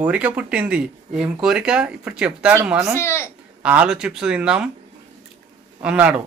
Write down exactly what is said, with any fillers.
కోరిక పుట్టింది. ఏం కోరిక ఇప్పుడు చెప్తాడు. మనం ఆలు చిప్స్ తిందాం అన్నాడు.